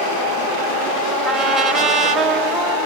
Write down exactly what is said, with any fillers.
(no speech)